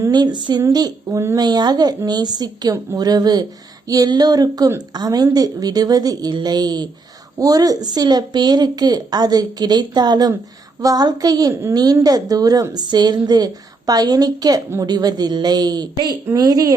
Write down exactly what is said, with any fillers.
கண்ணீர் சிந்தி உண்மையாக நேசிக்கும் உறவு எல்லோருக்கும் அமைந்து விடுவது இல்லை. ஒரு சில பேருக்கு அது கிடைத்தாலும் வாழ்க்கையின் நீண்ட தூரம் சேர்ந்து பயணிக்க முடிவதில்லை. மீறிய